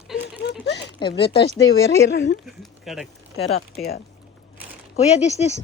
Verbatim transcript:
Every Thursday we're here. Correct. Correct, yeah. Kuya, this this